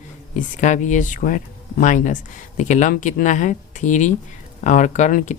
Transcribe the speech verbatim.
इसका भी square minus, देखिए लंब कितना है थ्री और कर्ण कितना